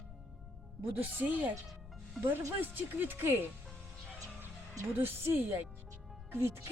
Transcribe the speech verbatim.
Буду сіять барвисті квітки, буду сіять квітки.